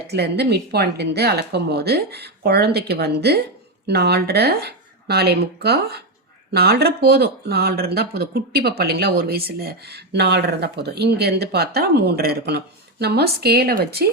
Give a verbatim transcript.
இடத்துலேருந்து மிட் பாயிண்ட்லேருந்து அளக்கும் போது குழந்தைக்கு வந்து நாலரை நாலே முக்கால் நாலரை போதும், நாலரை இருந்தால் போதும். குட்டி பாப்பா இல்லைங்களா, ஒரு வயசில் நாலரை இருந்தால் போதும். இங்கேருந்து பார்த்தா மூன்றரை இருக்கணும். நம்ம ஸ்கேலை வச்சு